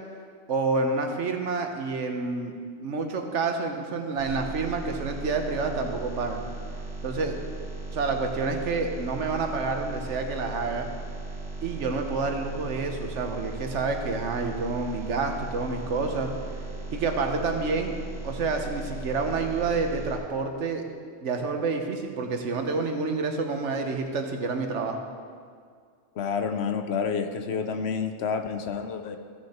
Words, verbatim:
o en una firma, y en muchos casos, incluso en la, en la firma que son entidades privadas, tampoco pagan. Entonces, o sea, la cuestión es que no me van a pagar lo que sea que las haga, y yo no me puedo dar el lujo de eso, o sea, porque es que sabes que ah, yo tengo mis gastos, tengo mis cosas, y que aparte también, o sea, si ni siquiera una ayuda de, de transporte ya se vuelve difícil, porque si yo no tengo ningún ingreso, ¿cómo voy a dirigir tan siquiera mi trabajo? Claro, hermano, claro, y es que eso yo también estaba pensando de